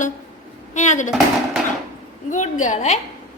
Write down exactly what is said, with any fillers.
അതിനകത്തിട്. Good girl.